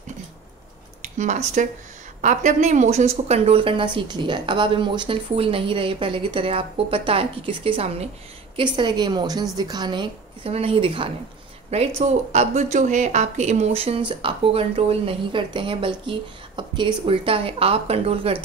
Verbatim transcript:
Master, आपने अपने emotions को कंट्रोल करना सीख लिया है। अब आप इमोशनल फूल नहीं रहे पहले की तरह। आपको पता है कि किसके सामने किस तरह के इमोशंस दिखाने, किस सामने नहीं दिखाने, राइट। सो अब जो है आपके इमोशंस आपको कंट्रोल नहीं करते हैं, बल्कि अब केस उल्टा है, आप कंट्रोल करते